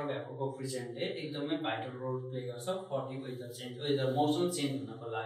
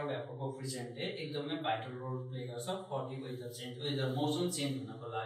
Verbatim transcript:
भएको कोफिसिएन्टले एकदमै vital role play गर्छ फर्टी वेदर चेन्ज वेदर मौसम चेन्ज हुनको लागि।